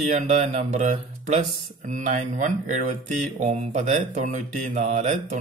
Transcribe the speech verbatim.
ചെയ്യേണ്ട number plus nine one എഴുപത്തി ഒമ്പത് തൊണ്ണൂറ്റി നാല്